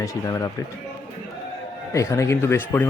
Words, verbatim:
বেশি দামের আপডেট। এখানে কিন্তু বেশ পরিমাণ